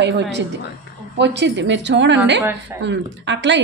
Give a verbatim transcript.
five వచ్చింది వచ్చింది మీరు చూడండి అట్లా